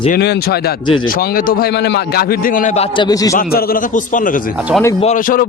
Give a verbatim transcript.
Genuine ছয় দাঁত। সঙ্গে তো ভাই মানে গাভীর থেকে মনে হয় বাচ্চা বেশি সুন্দর। বাচ্চার জন্য পঁচপান্ন কেজি। আচ্ছা, অনেক বড় সরো